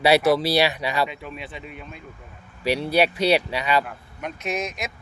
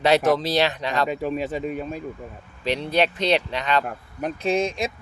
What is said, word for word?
ได้ตัวเมียนะครับได้ตัวเมียสะดือยังไม่หลุดเลยครับเป็นแยกเพศนะครับมัน เค เอฟ